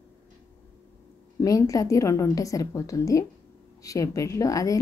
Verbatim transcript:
Main cloth రెండు ఉంటే సరిపోతుంది షేప్ బెల్ట్లు. అదే